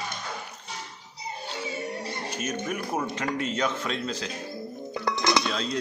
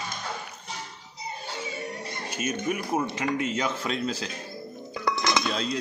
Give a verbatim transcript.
खीर बिल्कुल ठंडी यख फ्रिज में से अभी आई है।